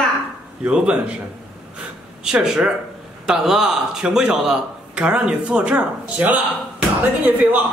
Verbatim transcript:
有本事，确实，大哥，挺不巧的，赶上你坐这儿。行了，懒得跟你废话。